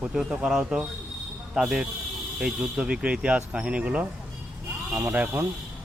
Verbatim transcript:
প্রতিহত করা হতো। তাদের এই যুদ্ধ বিগ্রহ ইতিহাস কাহিনীগুলো আমরা এখন